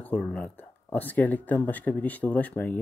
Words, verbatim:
korularda. Askerlikten başka bir işle uğraşmayın.